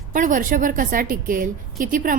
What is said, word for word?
पण वर्षभर कसा टिकेल, किती प्रमाणात